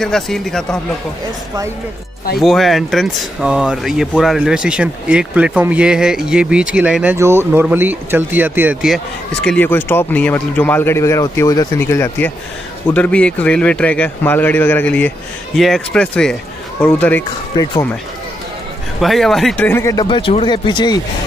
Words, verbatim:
का सीन दिखाता हूँ आप लोग को। एस फाइव में वो है एंट्रेंस और ये पूरा रेलवे स्टेशन। एक प्लेटफॉर्म ये है, ये बीच की लाइन है जो नॉर्मली चलती जाती रहती है, इसके लिए कोई स्टॉप नहीं है, मतलब जो मालगाड़ी वगैरह होती है वो इधर से निकल जाती है। उधर भी एक रेलवे ट्रैक है मालगाड़ी वगैरह के लिए, ये एक्सप्रेस वे है और उधर एक प्लेटफॉर्म है। भाई हमारी ट्रेन के डब्बे छूट गए पीछे ही।